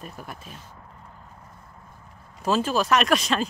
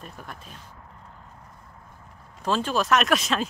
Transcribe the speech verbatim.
것 같아요. 돈 주고 살 것이 아니라